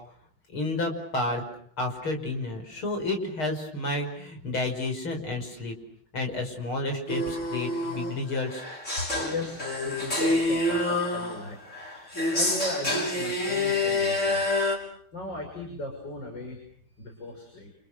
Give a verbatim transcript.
in the park after dinner, so it helps my digestion and sleep. And uh, small steps create big results. So yes, uh, we discussed about the phone, right? Earlier, I used my phone for work. Now I keep the phone away before sleep.